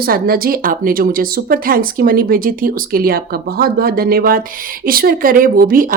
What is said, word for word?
साधना जी, आपने जो मुझे सुपर थैंक्स की मनी भेजी थी उसके लिए आपका बहुत बहुत धन्यवाद। ईश्वर करे वो भी